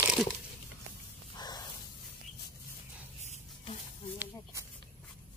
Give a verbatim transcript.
(no speech)